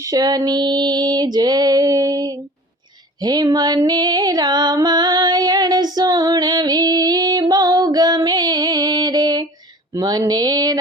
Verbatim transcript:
શની જય। હે મને રામાયણ સુણવી બહુ ગમે રે, મને